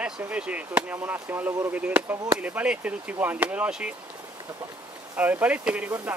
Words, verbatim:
Adesso invece torniamo un attimo al lavoro che dovete fare voi, le palette tutti quanti, veloci. Allora, le palette vi ricordate?